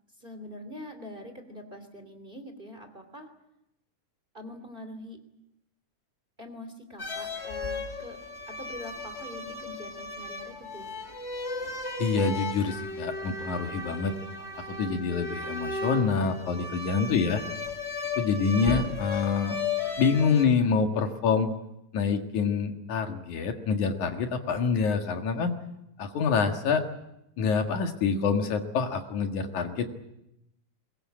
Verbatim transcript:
Sebenarnya dari ketidakpastian ini gitu ya, apakah uh, mempengaruhi emosi kakak uh, ke atau perilaku kakak ya di kegiatan sehari-hari itu sih? Iya jujur sih Kak, mempengaruhi banget. Aku tuh jadi lebih emosional kalau di kerjaan tuh ya. Aku jadinya eh, bingung nih mau perform naikin target, ngejar target apa enggak. Karena kan aku ngerasa nggak pasti kalau misalnya toh aku ngejar target